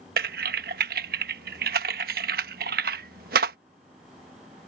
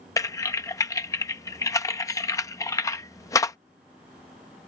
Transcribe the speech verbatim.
(no speech)